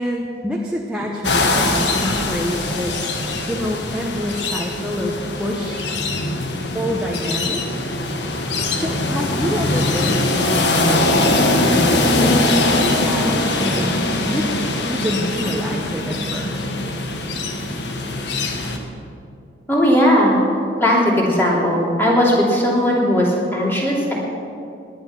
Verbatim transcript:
And mixed attachment creates this, you know, endless cycle of push, pull dynamic. So have you ever you didn't realize it at first? Oh yeah, classic example. I was with someone who was anxious